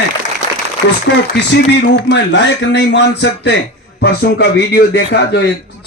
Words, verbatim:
उसको किसी भी रूप में लायक नहीं मान सकते। परसों का वीडियो देखा जो एक